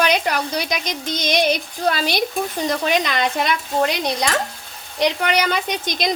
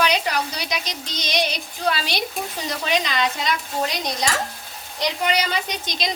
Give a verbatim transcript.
পরে টক দইটাকে দিয়ে একটু আমি খুব সুন্দর করে নাড়াচাড়া করে নিলাম। এরপরে আমার সে চিকেন